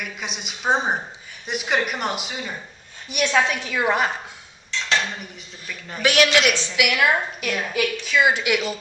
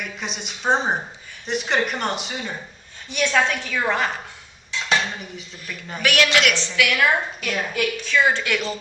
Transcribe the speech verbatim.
Because it's firmer. This could have come out sooner. Yes, I think you're right. I'm going to use the big knife. Being that it's thinner, it, yeah. it cured, it'll